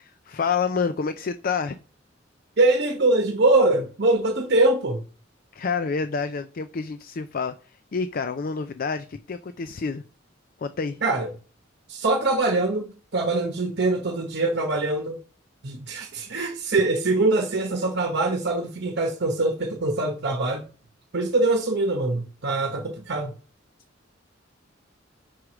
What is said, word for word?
Fala, mano, como é que você tá? E aí, Nicolas, de boa? Mano, quanto tempo? Cara, verdade, é o tempo que a gente se fala. E aí, cara, alguma novidade? O que que tem acontecido? Conta aí. Cara, só trabalhando, trabalhando o dia inteiro, todo dia trabalhando. Se- Segunda a sexta só trabalho, sábado fico em casa descansando porque tô cansado do trabalho. Por isso que eu dei uma sumida, mano. Tá, tá complicado.